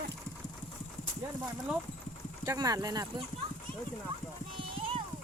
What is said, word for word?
เยอะหน่อยมันลบจักหมัดเลยนะเพิ่งเออจะนับก่อน